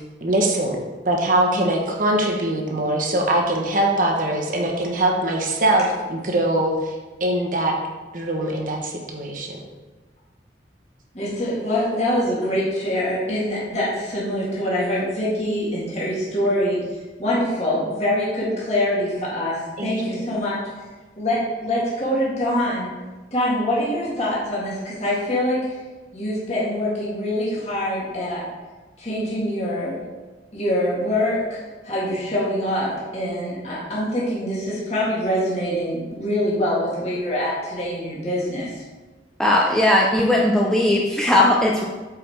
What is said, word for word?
listen, but how can I contribute more so I can help others and I can help myself grow in that room, in that situation. I said, well, that was a great share, and that, that's similar to what I heard Vicki and Terry's story. Wonderful, very good clarity for us. Thank you so much. Let, let's go to Dawn. Dawn, what are your thoughts on this? Because I feel like you've been working really hard at changing your your work, how you're showing up, and I'm thinking this is probably resonating really well with where you're at today in your business. Wow, yeah, you wouldn't believe how it's